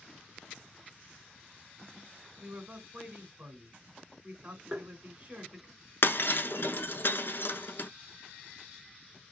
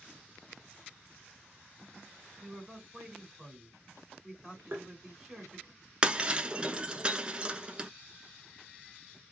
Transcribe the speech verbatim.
We were both waiting for you. We thought that you would be sure to...